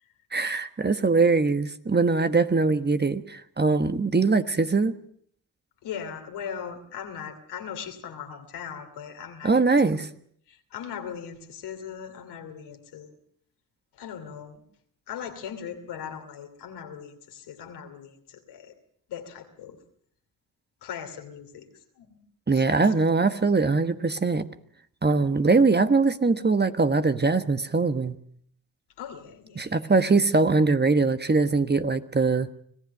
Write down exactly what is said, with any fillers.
That's hilarious. But no, I definitely get it. Um, do you like S Z A? Yeah, well, I'm not. I know she's from our hometown, but I'm not Oh, into. nice. I'm not really into S Z A. I'm not really into. I don't know. I like Kendrick, but I don't like. I'm not really into S Z A. I'm not really into that that type of class of music. Yeah, I know. I feel it one hundred percent. Um, lately I've been listening to like a lot of Jasmine Sullivan. Oh yeah, yeah, She- I feel like she's so underrated. Like she doesn't get like the